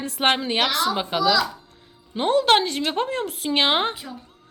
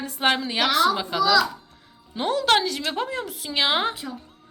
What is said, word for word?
slime'ını yapsın ya, bakalım. Bu... Ne oldu anneciğim, yapamıyor musun ya? Çok.